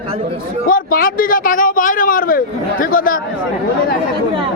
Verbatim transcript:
ওর পাঁচ দিকে তাকাও বাইরে মারবে ঠিক কথা।